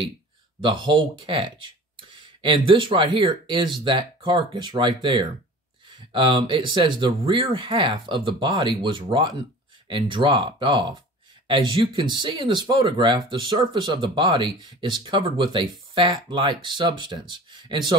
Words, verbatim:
the whole catch. And this right here is that carcass right there. Um, it says the rear half of the body was rotten and dropped off. As you can see in this photograph, the surface of the body is covered with a fat-like substance. And so